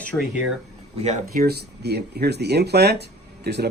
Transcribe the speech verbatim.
X-ray here. We have here's the here's the implant. There's an